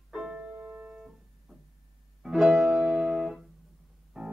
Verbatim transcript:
(no speech)